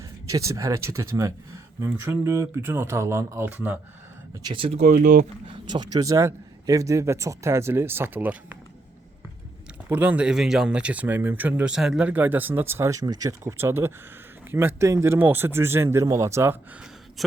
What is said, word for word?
keçib hərəkət etmək mümkündür. Bütün otaqların altına keçid qoyulub. Çox gözəl evdir və çox təcili satılır. Buradan da evin yanına keçmək mümkündür. Sənədlər qaydasında çıxarış mülkiyyət kupçadır. Qiymətdə indirim olsa cüzi indirim olacaq.